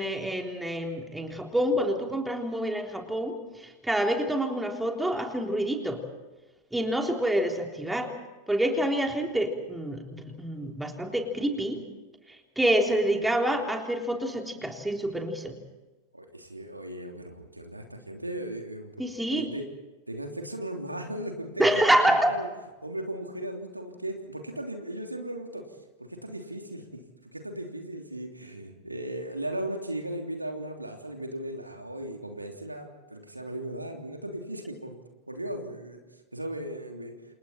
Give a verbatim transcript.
En, en, en Japón, cuando tú compras un móvil en Japón, cada vez que tomas una foto hace un ruidito y no se puede desactivar, porque es que había gente mmm, bastante creepy que se dedicaba a hacer fotos a chicas sin su permiso. Oye, pero esta gente... Sí, sí. Tengan sexo normal. Hombre con mujer adulta, ¿por qué? ¿Por qué tan difícil? Yo siempre me pregunto, ¿por qué es tan difícil? ¿Por qué es tan difícil si eh, le habla a una chica, le invita a una plaza, le invita a un helado y convence a que sea mayor de edad? ¿Por qué es tan difícil? ¿Por, por qué no? Eso me... me